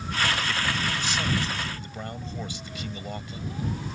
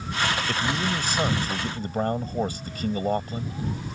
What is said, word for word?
If you and your sons will get me the brown horse of the King of Lochlin,